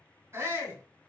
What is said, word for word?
Hey